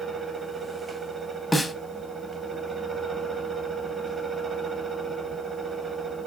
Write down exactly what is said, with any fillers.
(no speech)